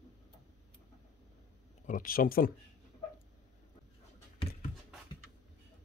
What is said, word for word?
But it's something.